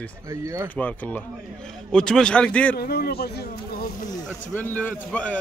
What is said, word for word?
اييه تبارك الله. والتبن شحال كدير؟ التبن